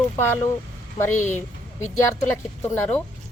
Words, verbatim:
రూపాయలు మరి విద్యార్థులకు ఇస్తున్నారు.